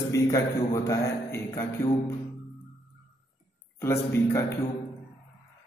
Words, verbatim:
B का cube होता है ए का क्यूब प्लस बी का क्यूब